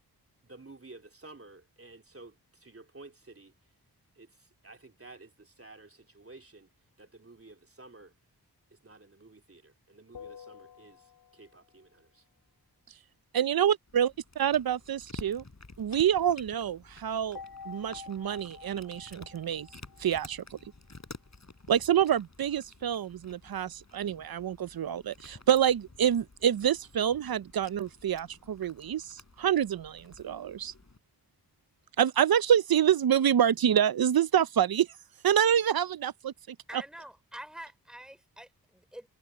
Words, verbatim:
the movie of the summer. And so, to your point, City, it's I think that is the sadder situation, that the movie of the summer is not in the movie theater, and the movie of the summer is K-pop Demon Hunters. And you know what's really sad about this too? We all know how much money animation can make theatrically. Like, some of our biggest films in the past, anyway, I won't go through all of it, but like, if if this film had gotten a theatrical release, hundreds of millions of dollars. I've I've actually seen this movie, Martina. Is this not funny? And I don't even have a Netflix account. I know. I had I I it